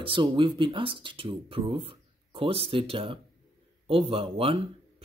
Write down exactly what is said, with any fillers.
So we've been asked to prove cos theta over one